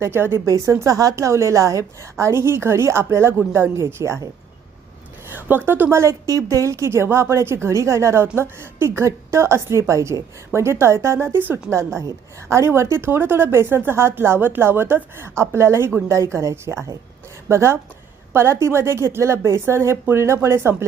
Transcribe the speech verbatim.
त्याच्यावरती बेसनचा हात लावलेला आहे आणि ही घडी आपल्याला गुंडाळून घ्यायची आहे. फक्त तुम्हाला एक टीप देईल की जेव्हा आपण याची घडी घालणार आहोत ना, ती घट्ट असली पाहिजे, म्हणजे तळताना ती सुटणार नाहीत. आणि वरती थोडं थोडं बेसनचा हात लावत लावतच आपल्याला ही गुंडाळी करायची आहे. बघा, परातीमध्ये घेतलेलं बेसन हे पूर्णपणे संपले